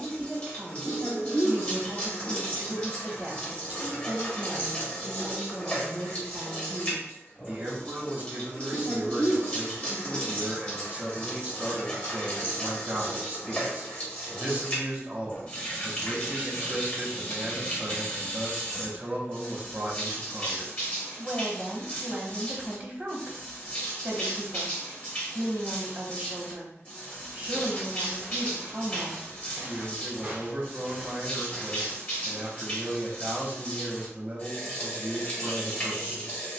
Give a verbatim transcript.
Washington County user has accused police against an man lying with an The emperor was given the receiver and placed it to his ear and would suddenly start up saying, "My God, it speaks." This amused all. The British insisted the man is silent, and thus the telephone was brought into Congress. Well then, lend him the twenty francs, said the keeper, leaning on the other shoulder. Surely you will not refuse it, how now? It was overthrown by an earthquake, and after nearly a thousand years the metal was used for other purposes.